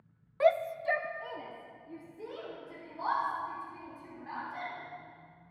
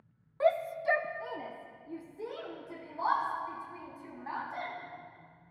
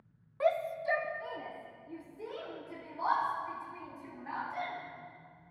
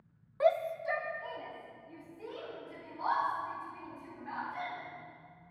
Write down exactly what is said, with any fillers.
Mister Penis, you seem to be lost between two mountains.